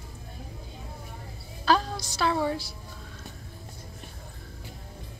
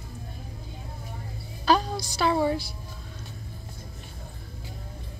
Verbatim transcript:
Oh, Star Wars.